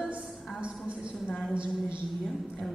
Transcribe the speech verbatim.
As concessionárias de energia,